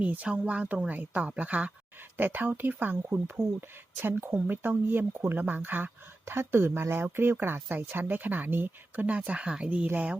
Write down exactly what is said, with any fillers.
มีช่องว่างตรงไหนตอบล่ะคะแต่เท่าที่ฟังคุณพูดฉันคงไม่ต้องเยี่ยมคุณละมั้งคะถ้าตื่นมาแล้วเกรี้ยวกราดใส่ฉันได้ขนาดนี้ก็น่าจะหายดีแล้ว